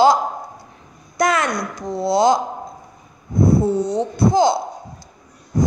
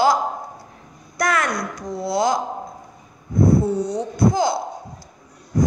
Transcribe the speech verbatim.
淡泊湖泊。